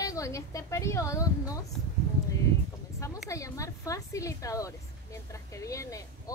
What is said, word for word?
Luego, en este periodo nos eh, comenzamos a llamar facilitadores, mientras que viene